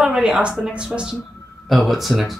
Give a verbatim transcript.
I already asked the next question. Oh, what's the next?